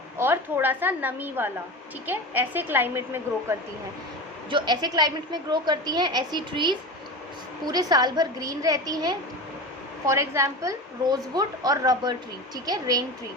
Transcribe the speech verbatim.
और थोड़ा सा नमी वाला, ठीक है, ऐसे क्लाइमेट में ग्रो करती हैं। जो ऐसे क्लाइमेट में ग्रो करती हैं ऐसी ट्रीज़ पूरे साल भर ग्रीन रहती हैं। फॉर एग्जाम्पल रोजवुड और रबर ट्री, ठीक है, रेन ट्री।